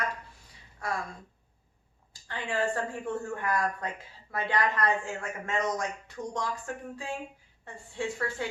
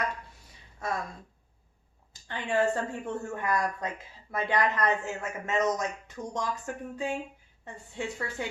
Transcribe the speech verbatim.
Um, I know some people who have, like, my dad has a like a metal like toolbox looking thing. That's his first aid